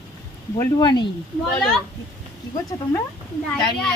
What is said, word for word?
বলবো নি, কি করছো তোমরা?